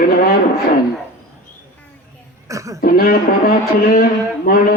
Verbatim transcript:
দিলওয়ার হোসেন। তিনার বাবা ছিলেন